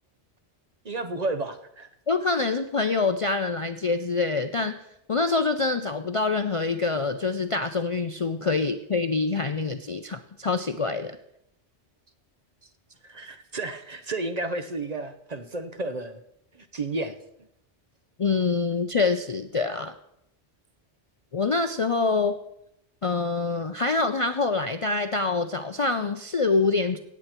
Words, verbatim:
应该不会吧？有可能也是朋友、家人来接之类的，但我那时候就真的找不到任何一个就是大众运输可以可以离开那个机场，超奇怪的。这这应该会是一个很深刻的经验。嗯，确实，对啊，我那时候，嗯、还好他后来大概到早上四五点